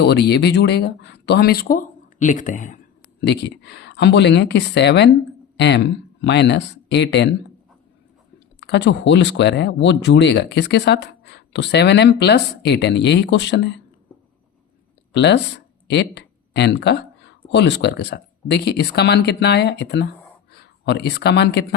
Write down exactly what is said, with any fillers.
और ये भी जुड़ेगा, तो हम इसको लिखते हैं। देखिए हम बोलेंगे कि seven M minus eight N का जो होल स्क्वायर है वो जुड़ेगा किसके साथ, तो seven M plus eight N, यही क्वेश्चन है, प्लस एट एन का होल स्क्वायर के साथ। देखिए इसका मान कितना आया, इतना, और इसका मान कितना